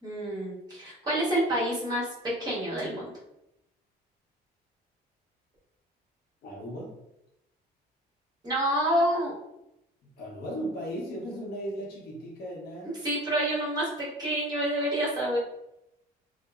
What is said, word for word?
Mm, ¿Cuál es el país más pequeño del mundo? No, Aruba es un país, siempre es una isla chiquitica de nada. sí, pero hay uno más pequeño y deberías saber.